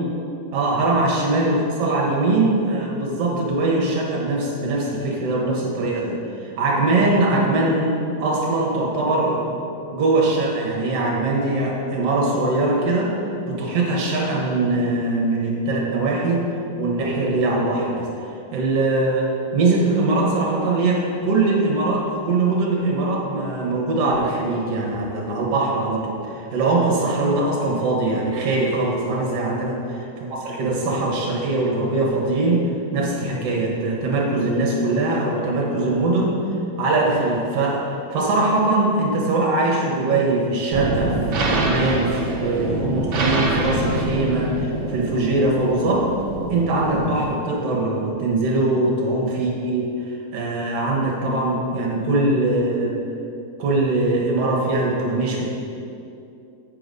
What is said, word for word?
اه هرم على الشمال واتصال على اليمين، آه بالظبط دبي والشارقة بنفس بنفس الفكر ده وبنفس الطريقة ده. عجمان عجمان أصلا تعتبر جوه الشارقة، يعني هي عجمان دي عمارة صغيرة كده بتحيطها الشارقة من من الثلاث نواحي والناحية اللي هي على البحر بس. ميزة الإمارات صراحة هي كل الإمارات كل مدن الإمارات موجودة على الخليج، يعني على البحر على طول. العمق الصحراوي ده أصلا فاضي، يعني خالي خالص، عامل زي عندنا في مصر كده الصحراء الشرقية والغربية فاضيين، نفس الحكاية. تمركز الناس كلها أو تمركز المدن على الخليج. ف... فصراحة أنت سواء عايش في دبي، في الشارقة، في عمان، في أم قرين، في راس الخيمة، في الفجيرة، في أبو ظبي، أنت عندك بحر بتقدر تنزله وتعوم فيه. آه عندك طبعا يعني كل كل إمارة فيها الكورنيش